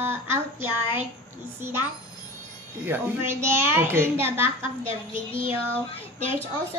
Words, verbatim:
uh, out yard. You see that? Yeah. Over there okay. in the back of the video, there's also